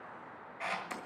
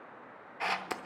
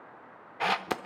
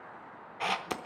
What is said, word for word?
(no speech)